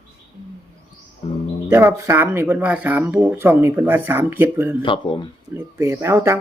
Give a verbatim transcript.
แต่ว่าสามนี่เพิ่นว่าสามผู้ช่องนี่เพิ่นว่าสามเจ็ดเพิ่นครับผมเลยเปไปเอาตัง